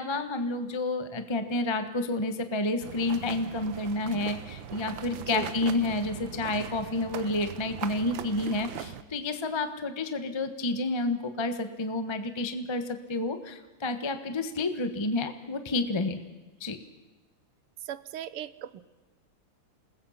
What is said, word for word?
अलावा हम लोग जो अ, कहते हैं रात को सोने से पहले स्क्रीन टाइम कम करना है या फिर जी, कैफ़ीन है जैसे चाय, कॉफ़ी है वो लेट नाइट नहीं पीनी है। तो ये सब आप छोटे-छोटे जो चीज़ें हैं उनको कर सकते हो, मेडिटेशन कर सकते हो ताकि आपकी जो स्लीप रूटीन है वो ठीक रहे। जी। सबसे एक